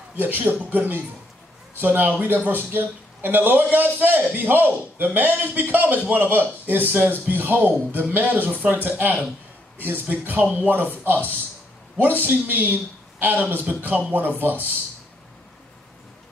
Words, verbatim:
You treat up good and evil. So now read that verse again. And the Lord God said, behold, the man is become as one of us. It says, behold, the man is referring to Adam, is become one of us. What does he mean, Adam has become one of us?